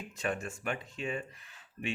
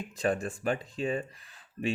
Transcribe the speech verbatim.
charges, but here we